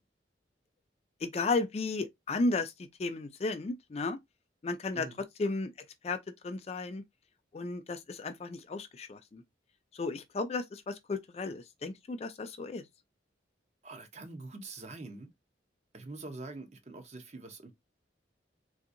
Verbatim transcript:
Egal wie anders die Themen sind, ne? Man kann da Mhm. trotzdem Experte drin sein und das ist einfach nicht ausgeschlossen. So, ich glaube, das ist was Kulturelles. Denkst du, dass das so ist? Oh, das kann gut sein. Ich muss auch sagen, ich bin auch sehr viel, was im